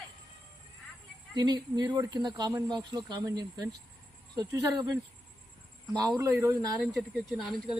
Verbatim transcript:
తిని మీరు కూడా కింద కామెంట్ బాక్స్లో కామెంట్ చేయండి ఫ్రెండ్స్. సో చూసారు కదా ఫ్రెండ్స్, మా ఊర్లో ఈరోజు నారింజ చెట్టుకి వచ్చి నారింజ